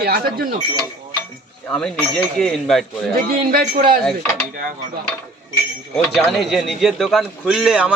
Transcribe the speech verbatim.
আসার জন্য আমি নিজেকে ইনভাইট করে নিজেকে ইনভাইট করে আসবে ও জানে যে নিজের দোকান খুললে